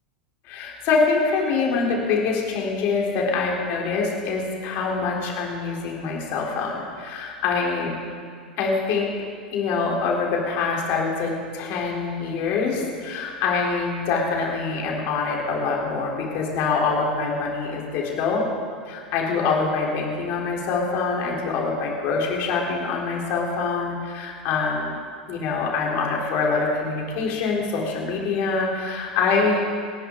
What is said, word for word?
So I think for me, one of the biggest changes that I've noticed is how much I'm using my cell phone. I I think, you know, over the past, I would say ten years, I definitely am on it a lot more because now all of my money is digital. I do all of my banking on my cell phone. I do all of my grocery shopping on my cell phone. Um, you know, I'm on it for a lot of communication, social media. I